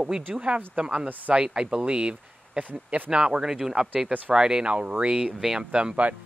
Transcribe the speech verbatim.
But we do have them on the site, I believe. If, if not, we're going to do an update this Friday, and I'll revamp them. But